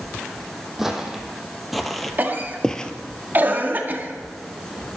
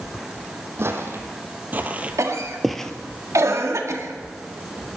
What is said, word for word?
(no speech)